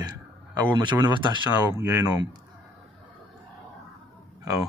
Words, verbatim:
اول ما شافوني بفتح الشنطه جايين هم اهو.